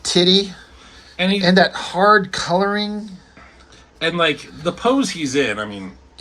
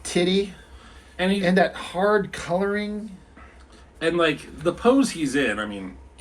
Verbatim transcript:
titty and, he, and that hard coloring. And, like, the pose he's in, I mean...